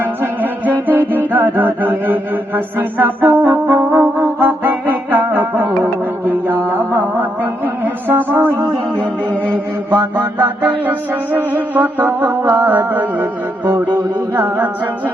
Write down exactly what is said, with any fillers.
হাসিনা পোপো হবে কাবো কিয়ামতের সময় এলে বাংলাদেশে কত আদে পড়িয়াছে